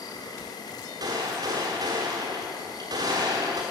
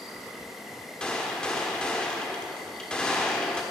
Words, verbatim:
(no speech)